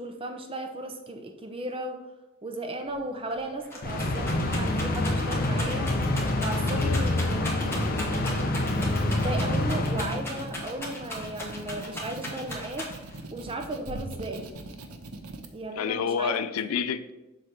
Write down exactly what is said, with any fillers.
فمش لاقيه فرص كب- كبيره وزهقانه وحواليا ناس بتعذبني متضايقه منه وعايزه اقول يعني مش عايزه اشتغل معاه ومش عارفه اجيبها له ازاي يعني يعني انا مش هو عارفه. انت بايدك